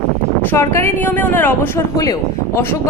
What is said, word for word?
সরকারি নিয়মে ওনার অবসর হলেও অশোক